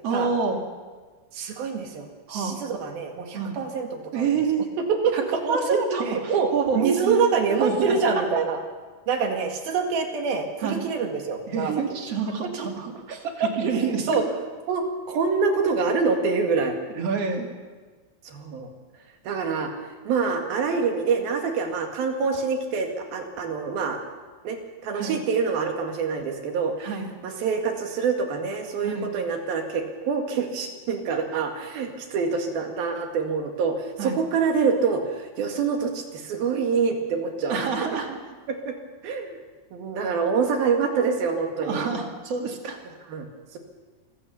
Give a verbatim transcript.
ああ。すごいんですよ。湿度がね、もう ひゃくパーセント とかあるんですよ。ひゃくパーセント？ もう水の中に埋まってるじゃんみたいな。なんかね、湿度計ってね、振り切れるんですよ。長崎。知らなかったな。そう。こんなことがあるのっていうぐらい。はい。そう。だから、まあ、あらゆる意味で、長崎はまあ、観光しに来て、あ、あの、まあ、ね、楽しいっていうのはあるかもしれないですけど、はい、まあ生活するとかね、そういうことになったら結構厳しいからきつい年だなって思うのと、はい、そこから出るとよその土地ってすごいいいって思っちゃうだから大阪良かったですよ本当にそうですか、うん